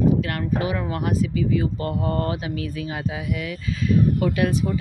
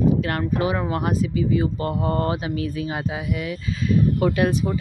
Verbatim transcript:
Ground floor और वहाँ से भी व्यू बहुत अमेजिंग आता है। Hotels hotel